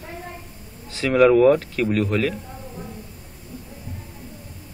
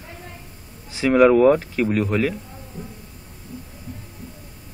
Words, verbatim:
similar word কি বুলি হলে